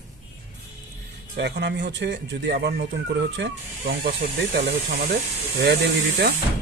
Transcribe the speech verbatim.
তো এখন আমি হচ্ছে যদি আবার নতুন করে হচ্ছে রং পাসওয়ার্ড দিই তাহলে হচ্ছে আমাদের রেড এলইডিটা